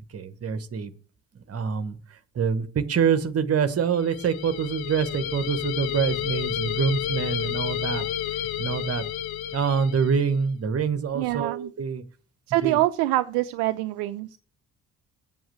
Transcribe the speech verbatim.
Okay, there's the um the pictures of the dress. Oh, let's take photos of the dress, take photos of the bridesmaids, the groomsmen, and all that, and all that. Um, the ring, the rings also, Yeah. the So they the also have these wedding rings.